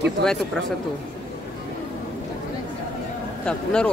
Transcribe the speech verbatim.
Вот в эту красоту. Так, народ.